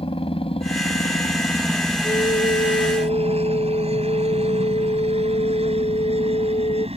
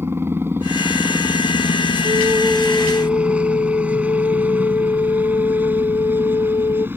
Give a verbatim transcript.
(no speech)